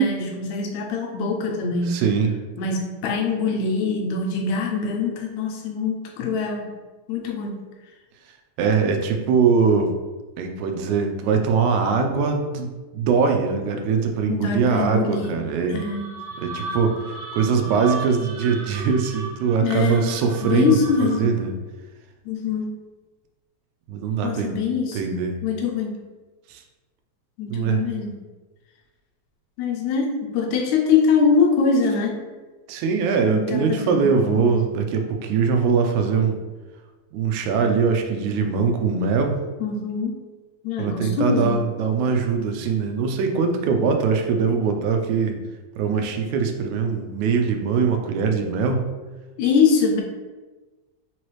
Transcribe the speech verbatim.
Né, a gente consegue respirar pela boca também. Sim. Mas pra engolir, dor de garganta, nossa, é muito cruel. Muito ruim. É, é tipo, como é que pode dizer? Tu vai tomar água, tu dói a garganta para Dói engolir a pra água, engolir. cara. É, É, é tipo, coisas básicas do dia a dia, assim, tu acaba é bem sofrendo pra isso fazer, mesmo. né? Uhum. Mas não dá pra Nossa, bem isso. entender. Muito ruim. Muito Não ruim é? mesmo. Mas, né? O importante é tentar alguma coisa, né? Sim, é, eu- que Tentar nem eu te fazer falei, eu alguma coisa. vou, daqui a pouquinho eu já vou lá fazer um, um chá ali, eu acho que de limão com mel, Uhum. Ah, para gosto tentar dar, bem. dar uma ajuda, assim, né? Não sei quanto que eu boto, eu acho que eu devo botar aqui para uma xícara, espremer um meio limão e uma colher de mel. Isso,